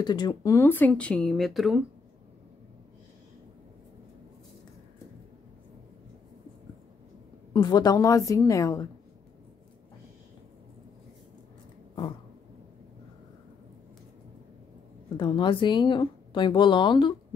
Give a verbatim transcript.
de um centímetro. Vou dar um nozinho nela. Ó. Vou dar um nozinho, tô embolando.